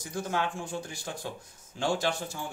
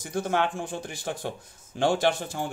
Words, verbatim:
સીધું તમે આઠ નવસો ત્રીસ લખશો, નવ ચારસો છાઉતેર